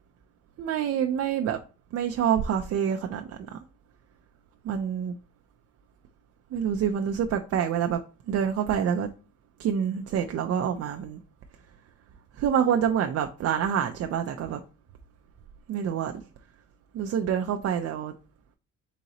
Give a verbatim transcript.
ไม่ไม่แบบไม่ชอบคาเฟ่ขนาดนั้นนะมันไม่รู้สิมันรู้สึกแปลกๆเวลาแบบเดินเข้าไปแล้วก็กินเสร็จแล้วก็ออกมามันคือมันควรจะเหมือนแบบร้านอาหารใช่ป่ะแต่ก็แบบไม่รู้ว่ารู้สึกเดินเข้าไปแล้ว